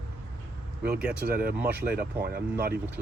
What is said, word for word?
We'll get to that at a much later point. I'm not even close.